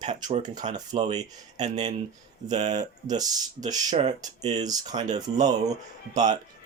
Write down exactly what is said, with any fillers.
patchwork and kind of flowy, and then the the the shirt is kind of low, but